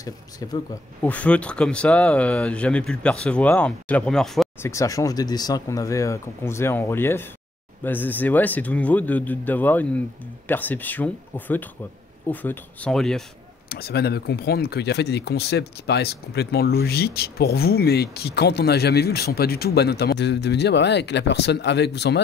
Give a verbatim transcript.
ce qu'elle peut quoi. Au feutre comme ça, euh, j'ai jamais pu le percevoir. C'est la première fois. C'est que ça change des dessins qu'on avait, euh, qu'on faisait en relief. Bah c'est ouais, c'est tout nouveau de, de, d'avoir une perception au feutre quoi. Au feutre, sans relief. Ça m'aide à me comprendre qu'il y a en fait des concepts qui paraissent complètement logiques pour vous, mais qui quand on n'a jamais vu, le sont pas du tout. Bah notamment de, de me dire bah ouais, que la personne avec ou sans masque,